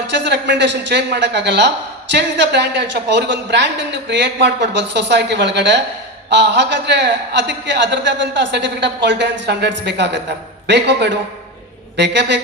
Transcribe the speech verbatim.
Purchase recommendation change ಮಾಡೋಕ್ಕಾಗಲ್ಲ. Change the brand and shop, ಅವ್ರಿಗೊಂದು ಬ್ರ್ಯಾಂಡನ್ನು ನೀವು ಕ್ರಿಯೇಟ್ ಮಾಡ್ಕೊಡ್ಬೋದು ಸೊಸೈಟಿ ಒಳಗಡೆ. ಹಾಗಾದರೆ ಅದಕ್ಕೆ ಅದರದ್ದೇ ಆದಂಥ certificate of quality and standards ಬೇಕಾಗುತ್ತೆ. ಬೇಕೋ ಬೇಡೋ? ಬೇಕೇ ಬೇಕು.